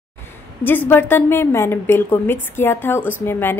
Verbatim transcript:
जिस बर्तन में मैंने बेल को मिक्स किया था उसमें मैंने